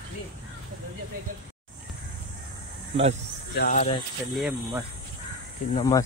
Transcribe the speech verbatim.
बस जा रहे, चलिए मस्त नमस्ते।